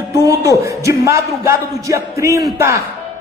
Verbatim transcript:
tudo de madrugada do dia trinta.